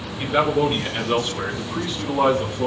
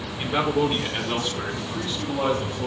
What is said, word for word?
In Babylonia and elsewhere, the priests utilized the